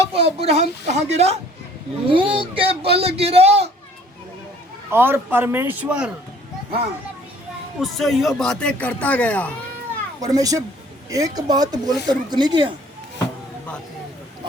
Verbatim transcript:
अब अब्राहम कहाँ गिरा? मुंह के बल गिरा। और परमेश्वर हाँ उससे यो बातें करता गया। परमेश्वर एक बात बोलकर रुक नहीं गया।